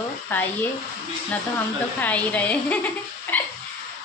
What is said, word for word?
खाइए, ना तो हम तो खा ही रहे।